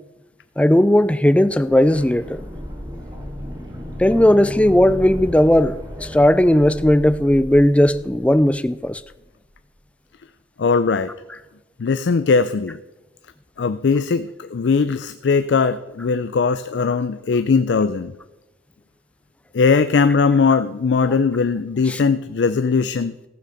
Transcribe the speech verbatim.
I don't want hidden surprises later. Tell me honestly, what will be the- our starting investment if we build just one machine first? All right, listen carefully. A basic wheel spray cart will cost around eighteen thousand. A I camera mod- model will decent resolution